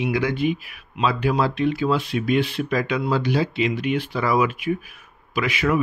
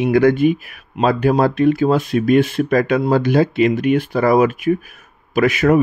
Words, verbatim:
इंग्रजी माध्यमातील किंवा सी बी एस सी पॅटर्नमधल्या केंद्रीय स्तरावरची प्रश्न